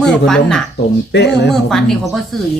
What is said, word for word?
มือฟันน่ะตรงเป๊ะเลยมือฟันนี่เขาบ่ซื้อ